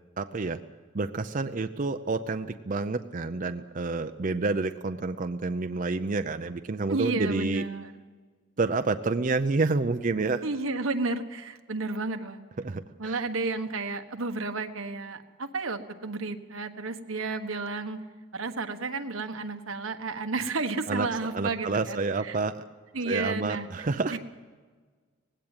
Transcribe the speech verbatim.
Apa ya, berkesan itu otentik banget kan dan, eee, beda dari konten-konten meme lainnya kan yang bikin kamu tuh Iya jadi bener. ter apa, terngiang-ngiang mungkin ya. Iya bener, bener banget, Bang. Malah ada yang kayak beberapa kayak apa ya waktu itu berita terus dia bilang, orang seharusnya kan bilang anak salah eee, anak saya Anak salah sa apa anak gitu salah kan. saya apa, Iya saya amat. nah